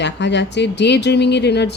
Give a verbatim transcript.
দেখা যাচ্ছে day ড্রিমিংয়ের energy